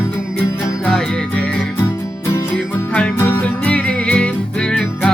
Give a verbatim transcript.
믿는 자에게